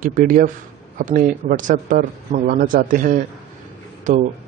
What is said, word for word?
की पीडीएफ अपने व्हाट्सएप पर मंगवाना चाहते हैं तो